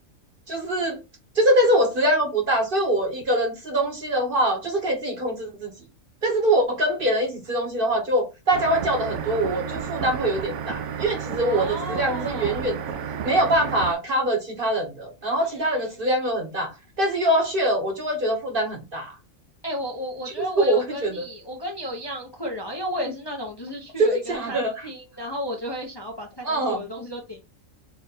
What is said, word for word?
就是就是，但是我食量又不大，所以我一个人吃东西的话，就是可以自己控制自己。但是如果我跟别人一起吃东西的话，就大家会叫的很多，我就负担会有点大，因为其实我的食量是远远没有办法 cover 其他人的，然后其他人的食量又很大，但是又要 share， 我就会觉得负担很大。哎、欸，我我我觉得我有跟你，我跟你有一样困扰，因为我也是那种就是去了一个餐厅，然后我就会想要把菜单里的东西都点。